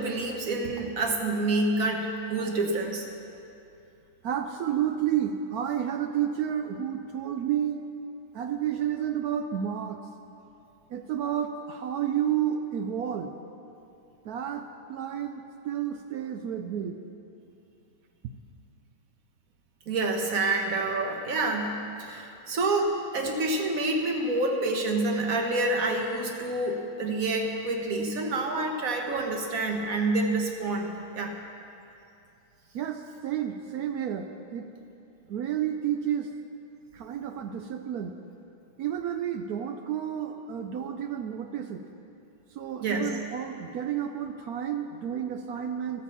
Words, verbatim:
believes in us make cut who's difference. Absolutely. I had a teacher who told me education isn't about marks, it's about how you evolve. That line still stays with me. Yes, and uh, yeah. So education made me more patient, and earlier I used to react quickly. So now I try to understand and then respond. Yeah. Yes, same, same here. It really teaches kind of a discipline, even when we don't go, uh, don't even notice it. So even Yes. on getting up on time, doing assignments,